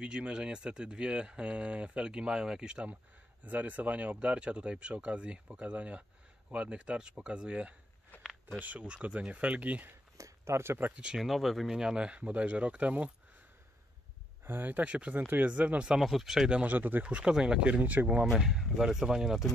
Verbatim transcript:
Widzimy, że niestety dwie felgi mają jakieś tam zarysowania, obdarcia. Tutaj przy okazji pokazania ładnych tarcz pokazuje też uszkodzenie felgi. Tarcze praktycznie nowe, wymieniane bodajże rok temu. I tak się prezentuje z zewnątrz samochód. Przejdę może do tych uszkodzeń lakierniczych, bo mamy zarysowanie na tym